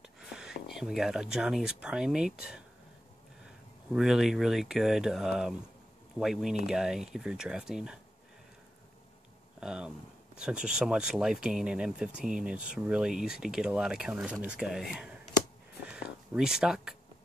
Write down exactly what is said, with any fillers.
And we got a Johnny's Primate. Really, really good um, white weenie guy if you're drafting. Um, since there's so much life gain in M fifteen, it's really easy to get a lot of counters on this guy. Restock.